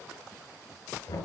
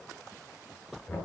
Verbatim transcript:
(no speech)